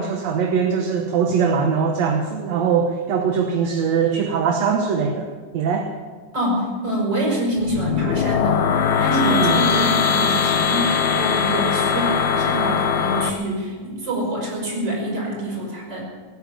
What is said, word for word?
球场那边就是投几个篮，然后这样子，然后要不就平时去爬爬山之类的。你嘞？哦，呃，我也是挺喜欢爬山的，但是我觉得就是可能如果需要爬山的话，要去坐个火车去远一点的地方才